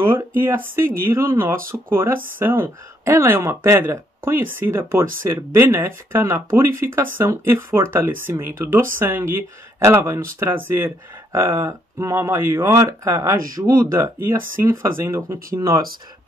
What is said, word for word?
e a seguir o nosso coração. Ela é uma pedra conhecida por ser benéfica na purificação e fortalecimento do sangue. Ela vai nos trazer uh, uma maior uh, ajuda e assim fazendo com que nós